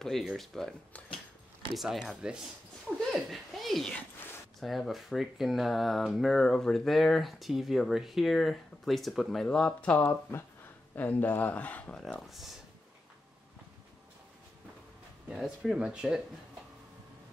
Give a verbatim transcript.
players, but at least I have this. Oh, good. Hey. So I have a freaking uh, mirror over there, T V over here, a place to put my laptop, and uh, what else? Yeah, that's pretty much it.